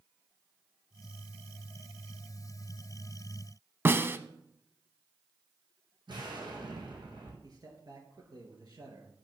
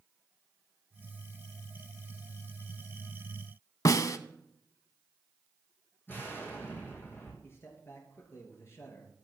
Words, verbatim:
He stepped back quickly with a shudder.